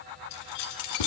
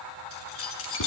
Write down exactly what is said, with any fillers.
(no speech)